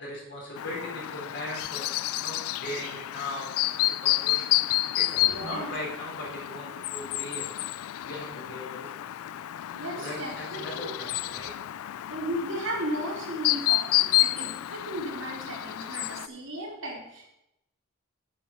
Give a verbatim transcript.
the responsibility which you have for you know bearing it now to conclude is not right now, but it's going to be you have to be able to. Yes, right? That's another thing, right? And we have notes in the form that everything demands attention at the same time.